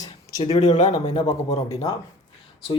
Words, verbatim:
இந்த வீடியோவில் நம்ம என்ன பார்க்க போகிறோம் அப்படின்னா ஸோ